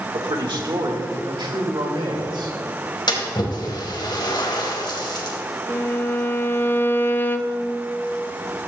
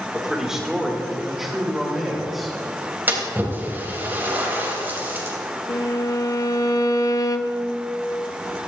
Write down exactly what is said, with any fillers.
A pretty story, a true romance.